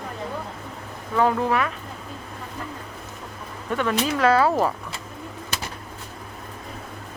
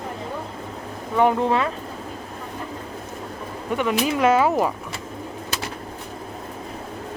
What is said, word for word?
ลองดูมั้ยแต่มันนิ่มแล้วอ่ะ